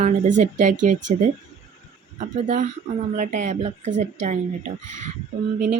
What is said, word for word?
ആണിത് സെറ്റാക്കി വെച്ചത്. അപ്പോൾ ഇതാ നമ്മളെ ടേബിളൊക്കെ സെറ്റായിന് കേട്ടോ. പിന്നെ